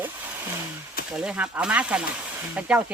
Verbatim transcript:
ก็เลยหับเอามาซะน่ะพระเจ้า